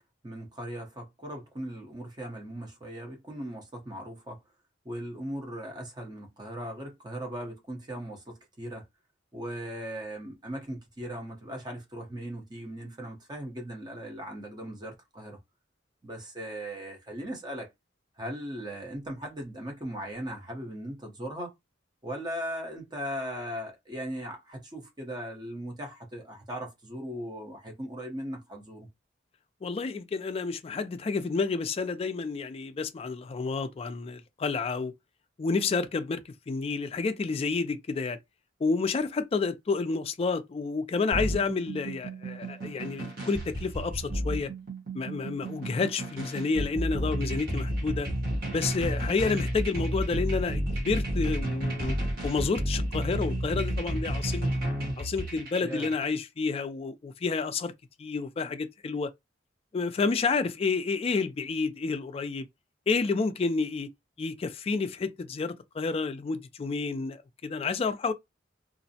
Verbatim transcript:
من قرية، فالقرى بتكون الأمور فيها ملمومة شوية، بتكون المواصلات معروفة والأمور أسهل من القاهرة، غير القاهرة بقى بتكون فيها مواصلات كتيرة وأماكن كتيرة وما تبقاش عارف تروح منين وتيجي منين، فأنا متفهم جدًا القلق اللي عندك ده من زيارة القاهرة. بس آه، خلّيني أسألك، هل آه، أنت محدد أماكن معيّنة حابب إن أنت تزورها، والّا أنت يعني هتشوف كده المتاح هت هتعرف تزوره هيكون قريب منك هتزوره؟ والله يمكن أنا مش محدد حاجة في دماغي، بس أنا دايمًا يعني باسمع عن الأهرامات وعن القلعة و ونفسي أركب مركب في النيل، الحاجات اللي زي دي كده يعني، ومش عارف حتى د الط المواصلات، وكمان عايز أعمل يع يعني تكون التكلفة أبسط شوية، ما ما ما أُجهدش في الميزانية، لإن أنا طبعًا ميزانيتي محدودة، بس حقيقي أنا محتاج الموضوع ده، لإن أنا كبرت و وما زُرتش القاهرة، والقاهرة دي طبعًا دي عاصمة عاصمة البلد اللي أنا عايش فيها، و وفيها آثار كتير وفيها حاجات حلوة. فمش عارف إيه إيه إيه البعيد، إيه القريب، إيه اللي ممكن ي يكفّيني في حتّة زيارة القاهرة لمدة يومين أو كده، أنا عايز أروح أوي